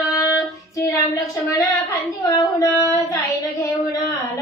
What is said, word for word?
श्रीराम लक्ष्मण खांदी वाहून जाईल घेऊन